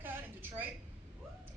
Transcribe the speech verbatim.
in Detroit.